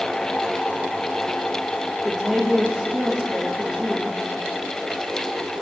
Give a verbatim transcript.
The neighbors still say the truth.